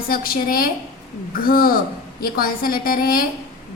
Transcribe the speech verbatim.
अक्षर है घ, ये कौन सा लेटर है